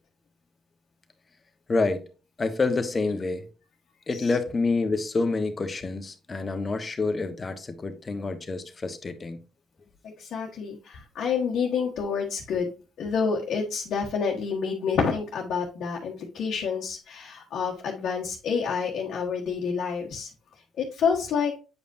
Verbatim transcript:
Right, I felt the same way. It left me with so many questions, and I'm not sure if that's a good thing or just frustrating. Exactly. I am leaning towards good, though it's definitely made me think about the implications of advanced A I in our daily lives. It feels like